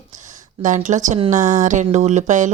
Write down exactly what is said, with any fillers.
దాంట్లో చిన్న రెండు ఉల్లిపాయలు